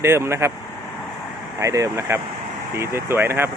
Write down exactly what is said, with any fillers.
เดิมนะครับท้ายเดิมนะครับสีสวยๆนะครับ